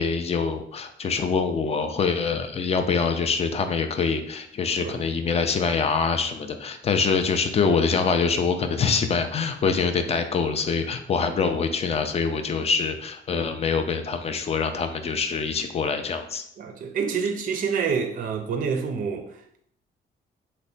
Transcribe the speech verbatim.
也就就是问我会呃要不要，就是他们也可以，就是可能移民来西班牙啊什么的。但是就是对我的想法就是我可能在西班牙我已经有点待够了，所以我还不知道我会去哪，所以我就是呃没有跟他们说，让他们就是一起过来这样子。了解。哎，其实其实现在呃，国内的父母